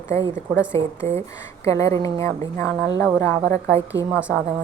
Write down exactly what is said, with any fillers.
இது கூட சேர்த்து கிளறினீங்க அப்படின்னா நல்ல ஒரு அவரைக்காய் கீமா சாதம்